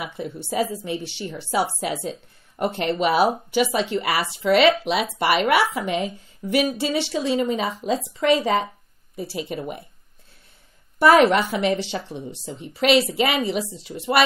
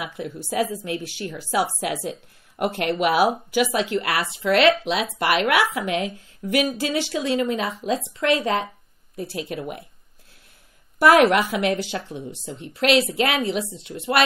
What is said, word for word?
not clear who says this, maybe she herself says it. Okay, well, just like you asked for it, let's buy rachame, dinishkalinu minach, let's pray that they take it away. By rachame v'shaklu. So he prays again, he listens to his wife.